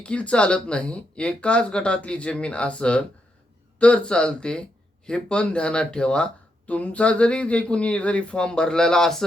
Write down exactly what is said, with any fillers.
देखील चालत नाही, एकाच गटातली जमीन असेल तर चालते, हे पण ध्यानात ठेवा. तुमचा जरी जे कोणी जरी फॉर्म भरलेला असेल